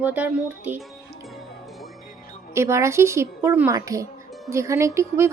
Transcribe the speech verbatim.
দেবতার মূর্তি। এবার আসি শিবপুর মাঠে, যেখানে একটি খুবই